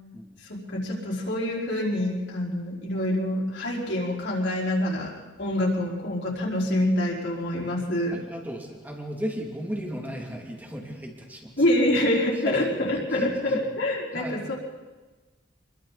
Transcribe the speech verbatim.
そっか、ちょっとそういう風に、あの、いろいろ背景も考えながら、音楽を今後楽しみたいと思います。ありがとうございます。あの、ぜひご無理のない範囲でお願いいたします。いえいえ。なんかそ